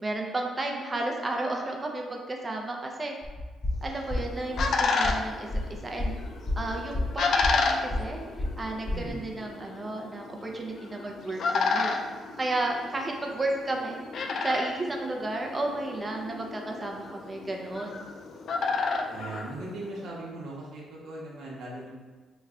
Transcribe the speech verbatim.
Meron pang time halos araw-araw kami magkasama kasi, alam mo yun, namimiss din namin yung isa't isa and, ah, yung partner ko din kasi, ah, nagkaroon din ng ano, ng opportunity na mag-work remote. Kaya kahit mag-work kami sa iisang lugar, okey lang na magkakasama kami, gano'n. Ayan, maganda yung nasabi mo 'no, kasi totoo naman lalo na